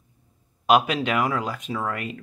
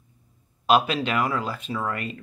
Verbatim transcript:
up and down or left and right,